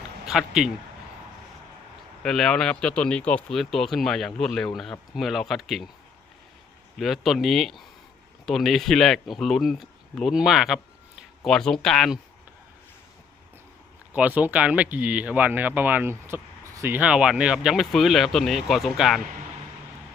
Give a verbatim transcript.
คัดกิ่งได้แล้วนะครับเจ้าต้นนี้ก็ฟื้นตัวขึ้นมาอย่างรวดเร็วนะครับเมื่อเราคัดกิ่งเหลือต้นนี้ต้นนี้ที่แรกลุ้นลุ้นมากครับก่อนสงกรานต์ก่อนสงกรานต์ไม่กี่วันนะครับประมาณสักสี่ห้าวันนี่ครับยังไม่ฟื้นเลยครับต้นนี้ก่อนสงกรานต์